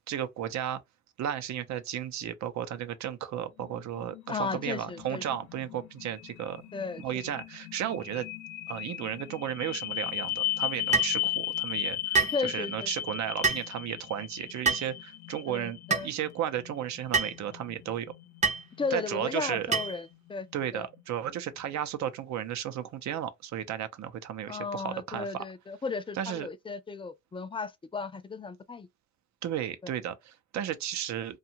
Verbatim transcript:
这个国家烂是因为它的经济，包括它这个政客，包括说各方各面吧，通胀，并且并且这个贸易战。实际上，我觉得，呃，印度人跟中国人没有什么两样的，他们也能吃苦，他们也就是能吃苦耐劳，并且他们也团结，就是一些中国人一些挂在中国人身上的美德，他们也都有。但主要就是对对的，主要就是它压缩到中国人的生存空间了，所以大家可能会他们有一些不好的看法，对对对，或者是他有一些这个文化习惯还是跟咱们不太一样。对对的，但是其实